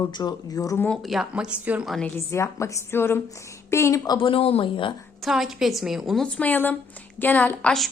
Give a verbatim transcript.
burcu yorumu yapmak istiyorum, analizi yapmak istiyorum. Beğenip abone olmayı, takip etmeyi unutmayalım. Genel aşk